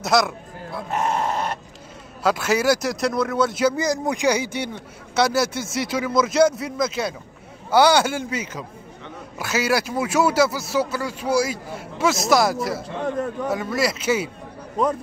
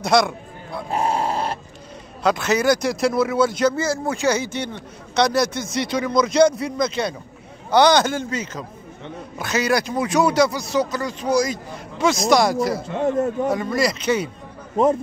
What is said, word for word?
ظهر هاد خيرات تنوريوها لجميع المشاهدين قناة الزيتون مرجان فين ما كانوا. اهلا بكم. الخيرات موجوده في السوق الاسبوعي بسطات المليح كاين.